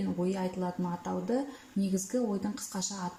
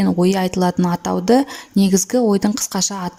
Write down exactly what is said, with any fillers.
ой айтылатын атауды негізгі ойдың қысқаша аты